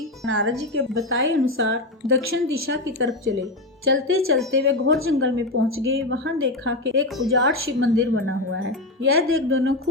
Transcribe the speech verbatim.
नारद जी के बताए अनुसार दक्षिण दिशा की तरफ चले। चलते चलते वे घोर जंगल में पहुंच गए। वहां देखा कि एक उजाड़ शिव मंदिर बना हुआ है। यह देख दोनों